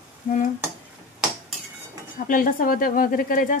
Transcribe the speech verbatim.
म्हणून आपल्याला रस्सा वगैरे करायचा